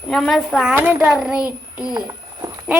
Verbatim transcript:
നമ്മൾ സാധനം തുറന്ന് കിട്ടി.